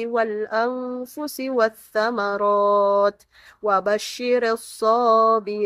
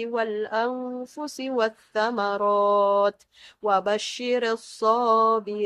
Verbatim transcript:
والأنفس والثمرات وبشر الصابرين